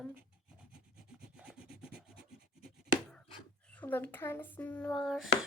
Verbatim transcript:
Şurada bir tanesinin var.